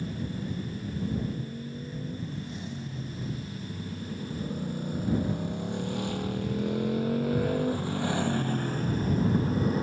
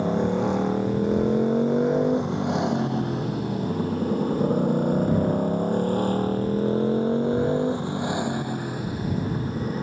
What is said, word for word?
(no speech)